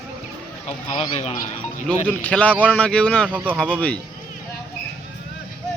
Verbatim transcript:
সব হাবাবে বানা লোকজন খেলা করে না কেউ না, সব তো হাবাবেই।